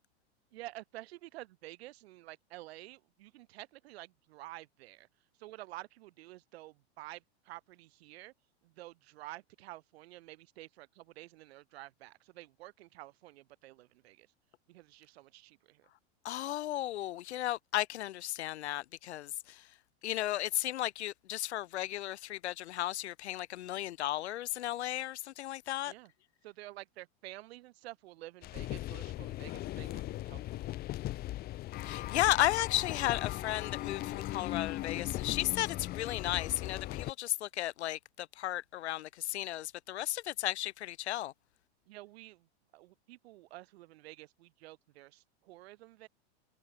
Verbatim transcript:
Yeah, especially because Vegas and like L A, you can technically like drive there. So what a lot of people do is they'll buy property here, they'll drive to California, maybe stay for a couple days, and then they'll drive back. So they work in California, but they live in Vegas because it's just so much cheaper here. Oh, you know, I can understand that because, you know, it seemed like you just for a regular three bedroom house, you were paying like a million dollars in L A or something like that. Yeah. So they're like their families and stuff will live in Vegas, go to school in Vegas, and they work in California. Yeah, I actually had a friend that moved from Colorado to Vegas, and she said it's really nice. You know, that people just look at like the part around the casinos, but the rest of it's actually pretty chill. Yeah, we uh, w- people us who live in Vegas, we joke that there's tourism Vegas.